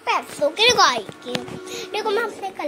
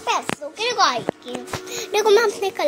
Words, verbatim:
पैसों के गाइड के देखो मैं अपने